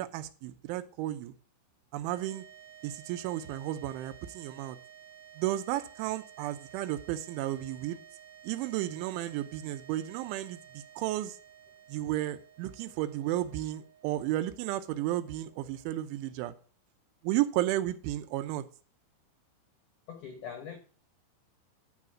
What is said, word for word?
I ask you, did I call you? I'm having a situation with my husband and you're putting your mouth. Does that count as the kind of person that will be whipped? Even though you do not mind your business, but you do not mind it because you were looking for the well-being or you are looking out for the well-being of a fellow villager. Will you collect whipping or not? Okay, uh, let